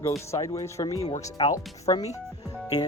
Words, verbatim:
goes sideways from me, works out from me.